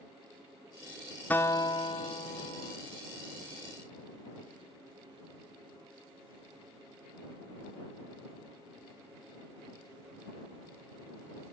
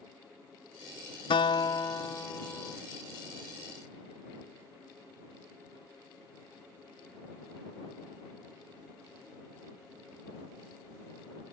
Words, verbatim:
(no speech)